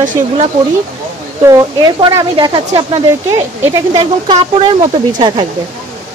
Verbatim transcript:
সেগুলা করি। তো এরপরে আমি দেখাচ্ছি আপনাদেরকে, এটা কিন্তু একদম কাপড়ের মতো বিছায়া থাকবে।